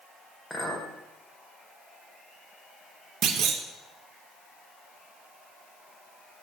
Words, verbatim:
(no speech)